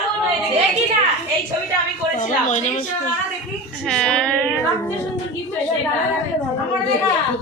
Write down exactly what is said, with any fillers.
এই ছবিটা আমি করেছিলাম। হ্যাঁ, সুন্দর গিফট হয়েছে।